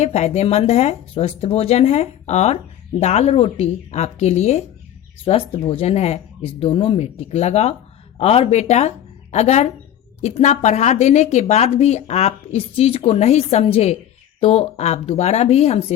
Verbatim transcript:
ये फायदेमंद है, स्वस्थ भोजन है और दाल रोटी आपके लिए स्वस्थ भोजन है। इस दोनों में टिक लगाओ। और बेटा अगर इतना पढ़ा देने के बाद भी आप इस चीज़ को नहीं समझे तो आप दोबारा भी हमसे